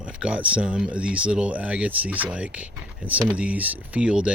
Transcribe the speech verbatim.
I've got some of these little agates, these like, and some of these field